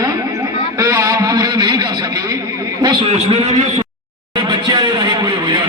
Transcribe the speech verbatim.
ਉਹ ਆਪ ਪੂਰੇ ਨਹੀਂ ਕਰ ਸਕੇ, ਉਹ ਸੋਚਦੇ ਨੇ ਵੀ ਉਹ ਬੱਚਿਆਂ ਦੇ ਰਾਹੀਂ ਪੂਰੇ ਹੋ ਜਾਣ।